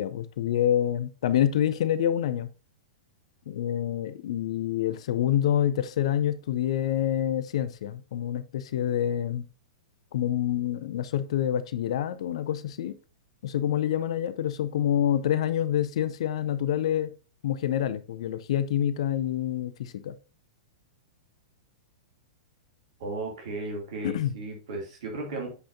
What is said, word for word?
Pues estudié, también estudié ingeniería un año. Eh, y el segundo y tercer año estudié ciencia, como una especie de, como un- una suerte de bachillerato, una cosa así. No sé cómo le llaman allá, pero son como tres años de ciencias naturales como generales, pues biología, química y física. Ok, ok, sí, pues yo creo que